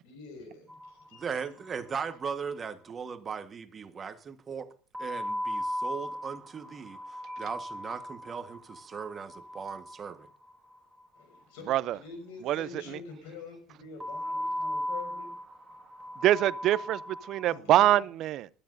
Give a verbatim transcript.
Yeah. Then and thy brother that dwelleth by thee be waxen poor and be sold unto thee, thou shalt not compel him to serve as a bond servant. So Brother, didn't it what say does you it mean? should compel him to be a bondman or a servant? There's a difference between a bondman